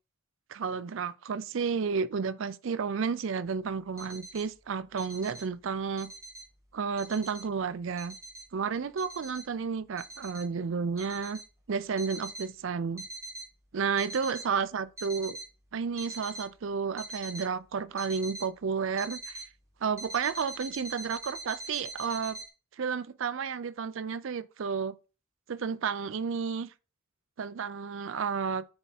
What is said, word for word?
Kalau drakor sih udah pasti romance ya, tentang romantis atau enggak tentang eh, tentang keluarga. Kemarin itu aku nonton ini Kak, eh, judulnya Descendant of the Sun. Nah, itu salah satu ah, ini salah satu apa ya drakor paling populer. Eh, pokoknya kalau pencinta drakor pasti eh, film pertama yang ditontonnya tuh itu. Itu tentang ini, tentang eh,